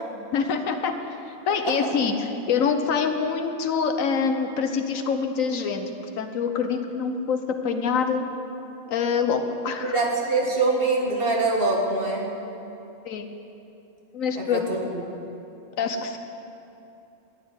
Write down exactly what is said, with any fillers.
Bem, é assim, eu não saio muito hum, para sítios com muita gente, portanto eu acredito que não fosse apanhar ah, logo. Exato, se tivesse João Bindo, não era logo, não é? Sim, mas É para pronto, tu. acho que sim.